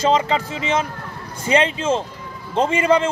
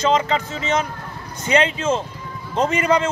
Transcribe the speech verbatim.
workers union CITO গভীরভাবে